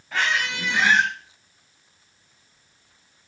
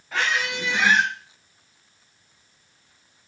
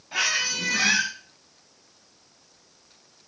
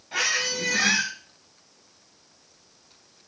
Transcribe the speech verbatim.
(no speech)